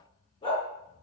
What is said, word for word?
(no speech)